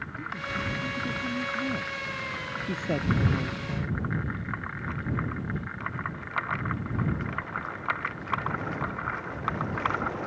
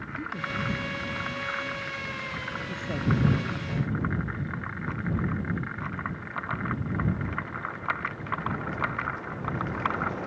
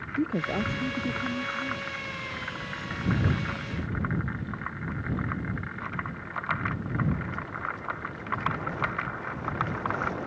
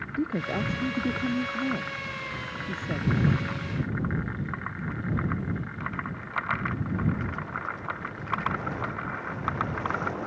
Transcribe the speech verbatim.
"Lucas asked me to become his nurse," she said with emotion.